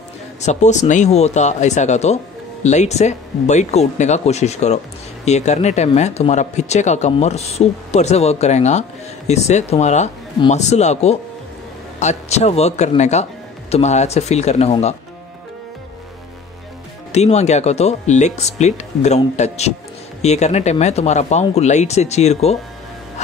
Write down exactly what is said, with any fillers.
Suppose नहीं होता ऐसा का तो लाइट से बैठ को उठने का कोशिश करो। ये करने टाइम में तुम्हारा पीछे का कमर सुपर से वर्क करेगा। इससे तुम्हारा मसला को अच्छा वर्क करने का तुम्हारे हाथ से फील करने होगा। तीनवा क्या कहो तो लेग स्प्लिट ग्राउंड टच। ये करने टाइम में तुम्हारा पाँव को लाइट से चीर को